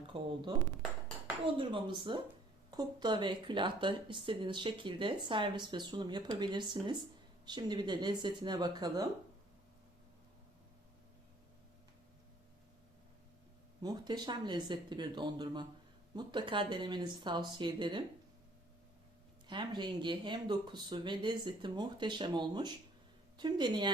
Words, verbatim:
oldu. Dondurmamızı kupta ve külahta istediğiniz şekilde servis ve sunum yapabilirsiniz. Şimdi bir de lezzetine bakalım. Muhteşem lezzetli bir dondurma. Mutlaka denemenizi tavsiye ederim. Hem rengi hem dokusu ve lezzeti muhteşem olmuş. Tüm deneyen